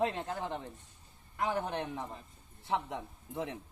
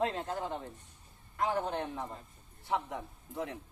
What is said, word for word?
ভাই কাছে পাঠাবেন, আমাদের পাঠাবেন না ভাই, সাবধান ধরেন।